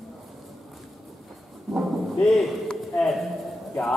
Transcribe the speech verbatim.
B, F, G.